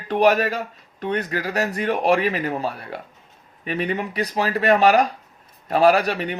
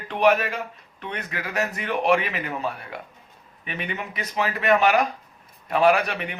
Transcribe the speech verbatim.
To आ जाएगा, two is greater than zero, और ये मिनिमम आ जाएगा। ये मिनिमम किस पॉइंट पे हमारा हमारा जब मिनिमम